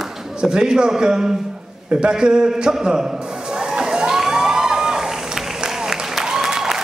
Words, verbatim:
So please welcome Rebecca Cutler.